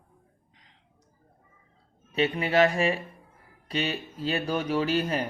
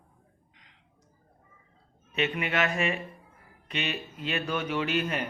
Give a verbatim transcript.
देखने का है कि ये दो जोड़ी हैं